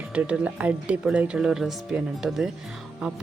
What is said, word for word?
ഇട്ടിട്ടുള്ള അടിപൊളിയായിട്ടുള്ള ഒരു റെസിപ്പിയാണ് കേട്ടോ അത്. അപ്പോൾ